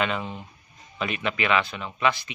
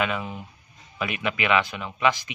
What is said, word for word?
ng maliit na piraso ng plastic